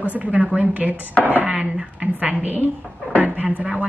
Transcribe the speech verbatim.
I said we're gonna go and get pan and sundae. Uh, the pans are about one